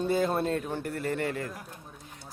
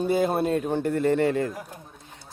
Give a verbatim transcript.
సందేహం అనేటువంటిది లేనే లేదు.